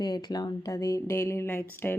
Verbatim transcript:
ఎట్లా ఉంటుంది, daily life style